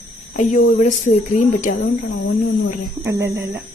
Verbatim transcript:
അയ്യോ ഇവിടെ ക്രീം പറ്റി അതുകൊണ്ടാണോ ഓന്നു എന്ന് പറഞ്ഞത്? അല്ല അല്ല അല്ല